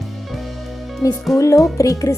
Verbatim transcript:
మీ స్కూల్లో pre Christmas